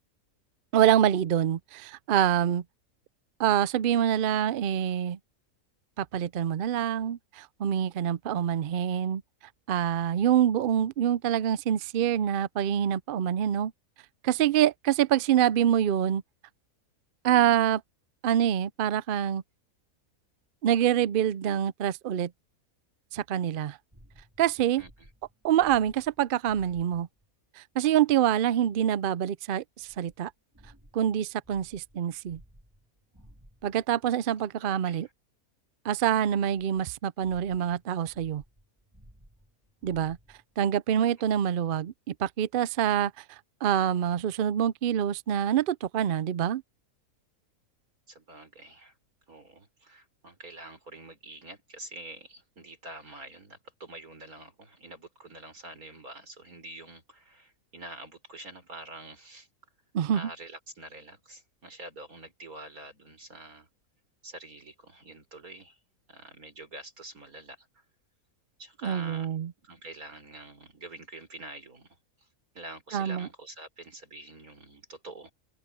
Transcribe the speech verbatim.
Walang mali dun. Um, ah, sabihin mo na lang, eh, papalitan mo na lang, humingi ka ng paumanhin, ah, yung buong yung talagang sincere na paghingi ng paumanhin 'no. Kasi gi kasi 'pag sinabi mo yun, ah, ano, eh, para kang nagre-rebuild ng trust ulit sa kanila. Kasi Mm. u umaamin ka sa pagkakamali mo. Kasi yung tiwala hindi na babalik sa sa salita, kundi sa consistency. Pagkatapos ng isang pagkakamali, asahan na magiging mas mapanuri ang mga tao sa'yo, 'di ba? Tanggapin mo ito ng maluwag, ipakita sa, ah, mga susunod mong kilos na natuto ka na, 'di ba? Sabagay, oo. Ang kailangan ko ring mag-ingat kasi hindi tama yun. Dapat tumayo na lang ako, inabot ko na lang sana yung baso, hindi yung inaabot ko siya na parang, ah, relax na relax. Masyado akong nagtiwala dun sa sarili ko. Yun tuloy, ah, medyo gastos malala. Tsaka Ayun, ang kailangan ngang gawin ko yung pinayo mo. Kailangan ko silang tama. kausapin, sabihin yung totoo.